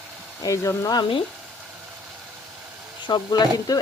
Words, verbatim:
এই জন্য আমি সবগুলা কিন্তু